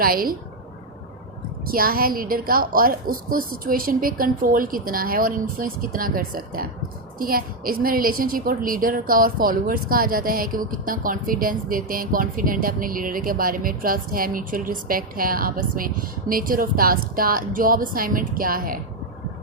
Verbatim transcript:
Trial क्या है leader का और उसको सिचुएशन पे कंट्रोल कितना है और इन्फ्लुएंस कितना कर सकता है, ठीक है। इसमें रिलेशनशिप और लीडर का और फॉलोअर्स का आ जाता है कि वो कितना कॉन्फिडेंस देते हैं, कॉन्फिडेंट है अपने लीडर के बारे में, ट्रस्ट है, म्यूचुअल रिस्पेक्ट है आपस में, nature of task, job assignment क्या है,